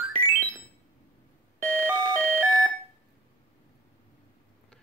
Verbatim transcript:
(no speech)